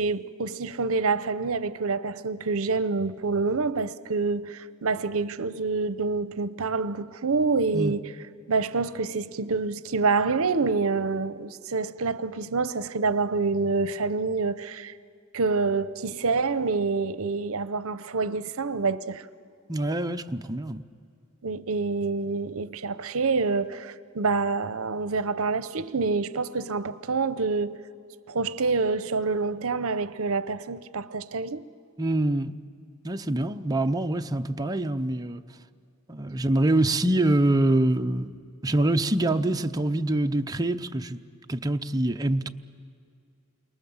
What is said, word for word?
Et aussi fonder la famille avec la personne que j'aime pour le moment parce que bah, c'est quelque chose dont on parle beaucoup et Mmh. bah, je pense que c'est ce qui, de, ce qui va arriver. Mais euh, ça- l'accomplissement, ça serait d'avoir une famille euh, que, qui s'aime et, et avoir un foyer sain, on va dire. Ouais, ouais, je comprends bien. Et, et, et puis après, euh, bah, on verra par la suite, mais je pense que c'est important de se projeter euh, sur le long terme avec euh, la personne qui partage ta vie. Mmh. Ouais, c'est bien. Bah, moi, en vrai, c'est un peu pareil, hein, mais euh, euh, j'aimerais aussi, euh, j'aimerais aussi garder cette envie de, de créer, parce que je suis quelqu'un qui aime